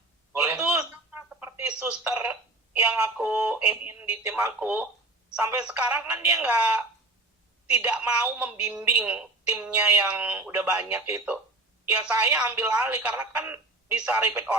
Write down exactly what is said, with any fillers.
Boleh. Itu sama seperti suster yang aku in di tim aku. Sampai sekarang kan dia nggak tidak mau membimbing timnya yang udah banyak itu. Ya saya ambil alih karena kan bisa repeat